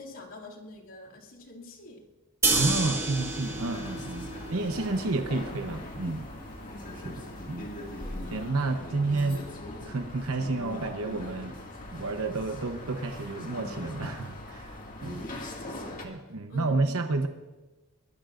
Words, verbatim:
想到的是那个吸尘器。啊，嗯嗯，哎，吸尘器也可以推吗？嗯。行，那今天很很开心哦，我感觉我们玩的都都都开始有默契了。嗯，那我们下回再。